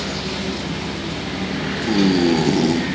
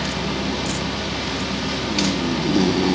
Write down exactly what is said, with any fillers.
(no speech)